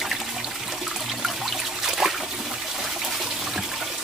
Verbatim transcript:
(no speech)